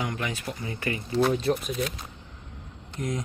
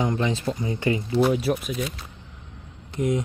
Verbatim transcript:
blind spot monitoring, dua job saja. Okay.